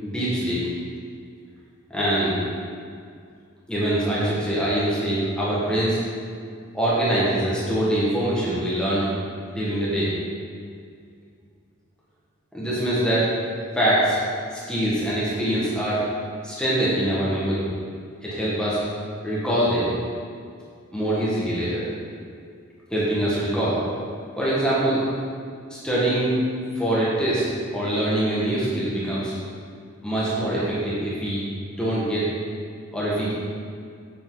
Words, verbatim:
deep sleep, and even if I should say I M sleep, our brains organizes and store the information we learned during the day. And this means that facts, skills, and experience are strengthened in our memory. It helps us recall them more easily later, helping us recall. For example, studying for a test or learning a new skill becomes much more effective if we don't get or if we